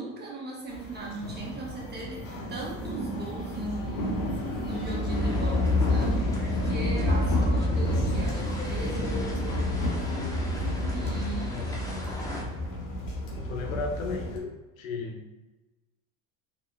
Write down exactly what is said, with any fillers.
nunca numa semifinal de Champions você teve tantos gols no jogo de ida e volta, sabe? Porque acima de Deus tinha treze gols. Eu tô lembrado também de